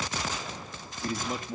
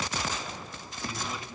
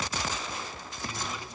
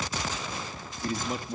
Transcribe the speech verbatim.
It is much more